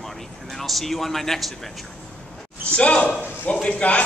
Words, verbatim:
money, and then I'll see you on my next adventure. So, what we've got